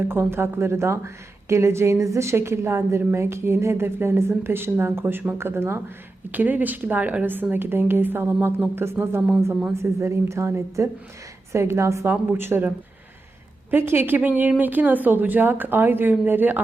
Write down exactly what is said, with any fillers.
kontakları da geleceğinizi şekillendirmek, yeni hedeflerinizin peşinden koşmak adına ikili ilişkiler arasındaki dengeyi sağlamak noktasına zaman zaman sizleri imtihan etti sevgili Aslan burçları. Peki iki bin yirmi iki nasıl olacak? Ay düğümleri